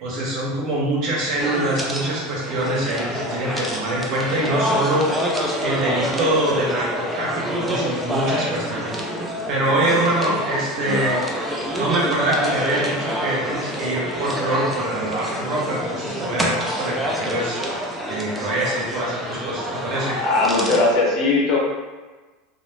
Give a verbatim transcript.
O sea, son como muchas células, muchas cuestiones ahí que se tienen que tomar en cuenta, y no solo el delito del narcotráfico, ¿no? Sino muchas cuestiones. Pero oye, hermano, este, no me acuerdo que me había dicho que, que yo por favor para el bajo, ¿no? Pero pues a ver, para que Dios eh, vaya a hacer todas tus cosas. Ah, muchas gracias, sí, Víctor.